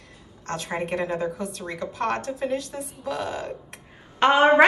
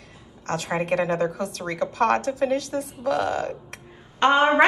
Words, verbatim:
I'll try to get another Costa Rica pot to finish this book. All right.